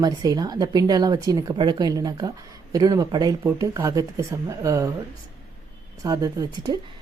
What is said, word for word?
மாதிரி செய்யலாம். அந்த பிண்டெல்லாம் வச்சு எனக்கு பழக்கம் இல்லைனாக்கா வெறும் நம்ம படையல் போட்டு காகத்துக்கு சம சாதத்தை வச்சுட்டு